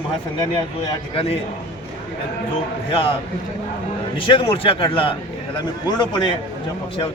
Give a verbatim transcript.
महासंघाने जो या ठिकाणी जो ह्या निषेध मोर्चा काढला त्याला मी पूर्णपणे आमच्या पक्षाच्या